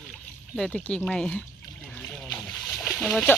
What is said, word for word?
เลยตะกี้ใหม่แล้วว่าจะ